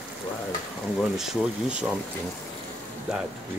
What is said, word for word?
Right, I'm going to show you something that we